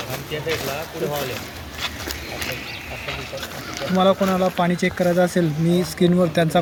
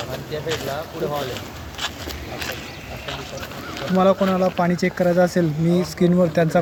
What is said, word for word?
आणि त्या साईडला पुढे हॉल आहे. तुम्हाला कोणाला पाणी चेक करायचं असेल, मी स्क्रीनवर त्यांचा